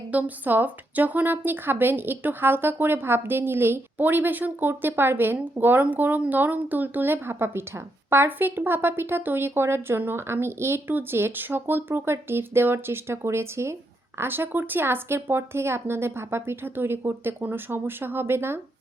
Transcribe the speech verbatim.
একদম সফট। যখন আপনি খাবেন একটু হালকা করে ভাপ দিয়ে নিলেই পরিবেশন করতে পারবেন গরম গরম নরম তুলতুলে ভাপা পিঠা। পারফেক্ট ভাপা পিঠা তৈরি করার জন্য আমি এ টু জেড সকল প্রকার টিপস দেওয়ার চেষ্টা করেছি। আশা করছি আজকের পর থেকে আপনাদের ভাপা পিঠা তৈরি করতে কোনো সমস্যা হবে না।